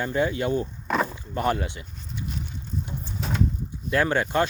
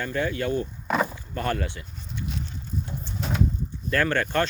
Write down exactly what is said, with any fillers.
Demre Yavu mahallesi. Demre Kaş